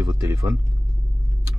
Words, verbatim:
votre téléphone.